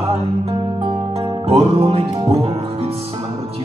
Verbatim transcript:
Боронить Бог від смерті